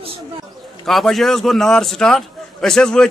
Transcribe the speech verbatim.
कह बजे गो नार स्टार्ट।